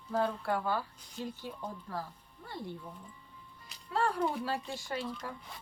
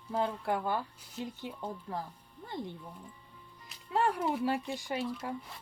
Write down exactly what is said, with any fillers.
На рукавах тільки одна, на лівому. Нагрудна кишенька.